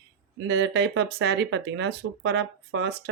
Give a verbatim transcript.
இந்த type of sari பார்த்திங்கன்னா சூப்பராக ஃபாஸ்ட்டாக